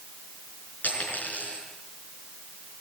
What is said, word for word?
(no speech)